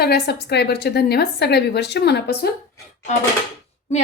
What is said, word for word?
सगळ्या सबस्क्रायबरचे धन्यवाद, सगळ्या व्ह्यूअर्सचे मनापासून आभार.